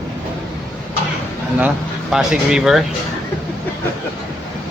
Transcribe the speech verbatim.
Ano? Pasig River.